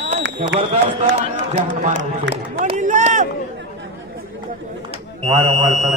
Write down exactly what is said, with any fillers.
जबरदस्त जय हनुमान वारंवार